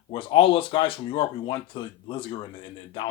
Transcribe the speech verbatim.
Whereas all us guys from Europe, we went to Lisgar and, and, and down